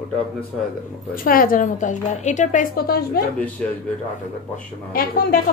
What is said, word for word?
ওটা আপনার ছয় হাজার এর মতো আসবে। ছয় হাজার এর মতো আসবে। আর এটার প্রাইস কত আসবে? এটা বেশি আসবে, এটা আট হাজার পাঁচশো না। এখন দেখো